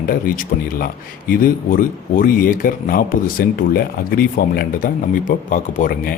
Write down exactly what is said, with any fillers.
Reach பண்ணிடலாம். இது ஒரு ஒரு ஏக்கர் நாற்பது சென்ட் உள்ள அக்ரி ஃபார்ம் லேண்டு தான் நம்ம இப்போ பார்க்க போகிறோங்க.